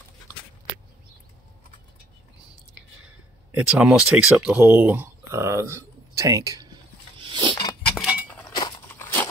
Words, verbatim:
It almost takes up the whole uh, tank.